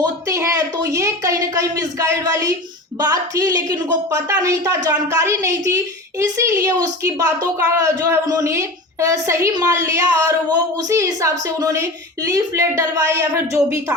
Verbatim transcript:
होते हैं। तो ये कहीं ना कहीं मिसगाइड वाली बात थी, लेकिन उनको पता नहीं था, जानकारी नहीं थी, इसीलिए उसकी बातों का जो है उन्होंने सही मान लिया और वो उसी हिसाब से उन्होंने लीफलेट डलवाए या फिर जो भी था।